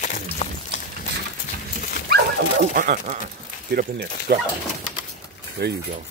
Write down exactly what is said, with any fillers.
Ooh, uh, uh, uh, uh. Get up in there. Go. There you go.